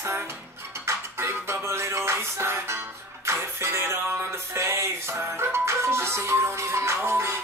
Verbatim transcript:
Big bubble, little waistline. Can't fit it all on the FaceTime. She said you don't even know me.